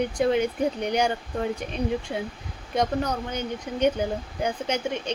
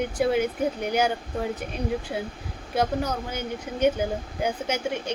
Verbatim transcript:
च्या वेळेस घेतलेल्या रक्तवाढीचे इंजेक्शन किंवा आपण नॉर्मल इंजेक्शन घेतलेलं ते असं काहीतरी